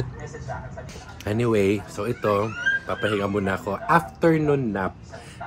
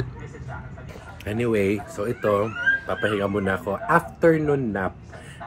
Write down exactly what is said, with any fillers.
Anyway, so ito, papahinga muna ako. Afternoon nap.